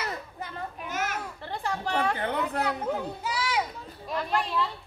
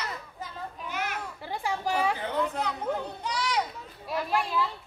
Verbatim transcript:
Terus apa? Apa ya?